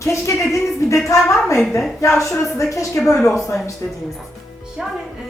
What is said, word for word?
Keşke dediğiniz bir detay var mı evde? Ya şurası da keşke böyle olsaymış dediğiniz. Yani